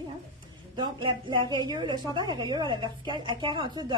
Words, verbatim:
Hein? Donc, la, la rayure, le chandail à rayure à la verticale à quarante-huit dollars.